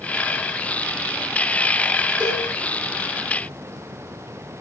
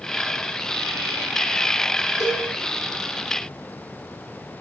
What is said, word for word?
(no speech)